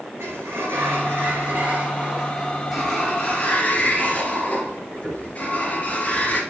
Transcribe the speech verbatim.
(no speech)